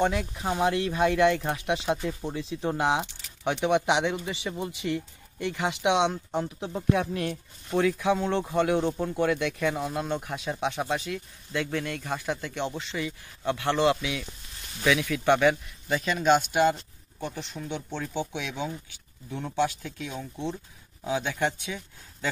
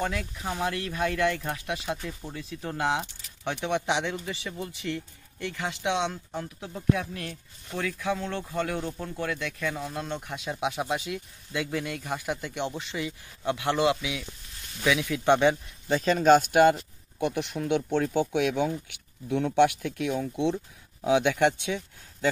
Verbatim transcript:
অনেক খামারি ভাইরা এই ঘাসটার সাথে পরিচিত না, হয়তোবা তাদের উদ্দেশ্যে বলছি এই ঘাসটা অন্ততপক্ষে আপনি পরীক্ষামূলক হলেও রোপণ করে দেখেন অন্যান্য ঘাসের পাশাপাশি, দেখবেন এই ঘাসটা থেকে অবশ্যই ভালো আপনি বেনিফিট পাবেন। দেখেন গাছটার কত সুন্দর পরিপক্ক এবং দুনো পাশ থেকে অঙ্কুর দেখাচ্ছে।